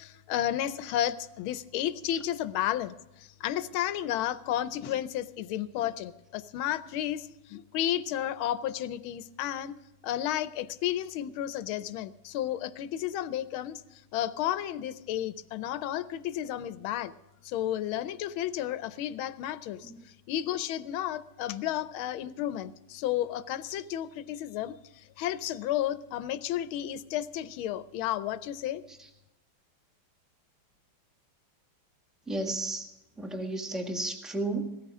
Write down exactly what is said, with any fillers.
Ernest Hutz, this age teaches a balance. Understanding our consequences is important. A smart risk creates our opportunities and uh, like experience improves our judgment. So a criticism becomes uh, common in this age. Uh, not all criticism is bad. So learning to filter a feedback matters. Ego should not uh, block uh, improvement. So a constructive criticism helps growth. A maturity is tested here. Yeah, what you say? Yes, whatever you said is true.